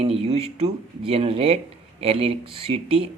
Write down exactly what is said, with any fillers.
used to generate electricity